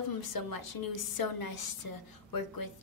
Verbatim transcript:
I love him so much, and he was so nice to work with.